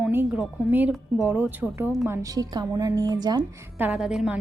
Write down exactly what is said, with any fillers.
অনেক রকমের বড় ছোট মানসিক কামনা নিয়ে যান, তারা তাদের